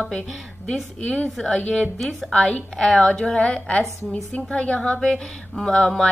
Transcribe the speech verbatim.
पे this is ये this I जो है एस मिसिंग था यहाँ पे,